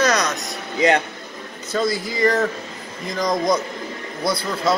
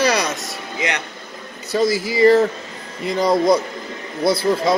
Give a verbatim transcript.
Yes. Yeah. Tell you here, you know what, what's worth how